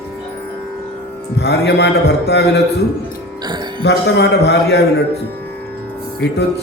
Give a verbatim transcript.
భార్య మాట భర్త వినొచ్చు, భర్త మాట భార్య వినొచ్చు. ఇటు